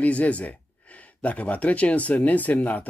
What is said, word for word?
realizeze. Dacă va trece însă neînsemnată,